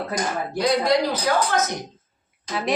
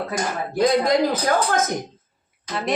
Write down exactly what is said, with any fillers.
ઘણી વાર બે બે નિમિષ પછી